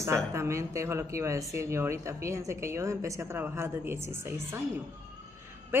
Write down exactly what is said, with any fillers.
Exactamente, eso es lo que iba a decir yo ahorita. Fíjense que yo empecé a trabajar de dieciséis años.